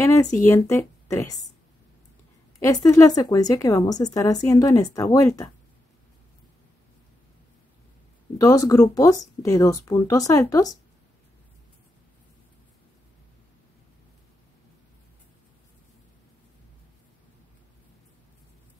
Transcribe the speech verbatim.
en el siguiente tres. Esta es la secuencia que vamos a estar haciendo en esta vuelta. Dos grupos de dos puntos altos,